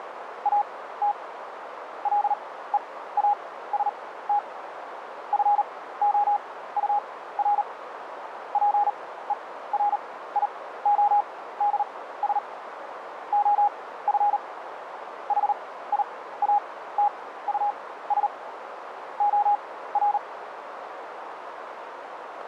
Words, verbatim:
(no speech)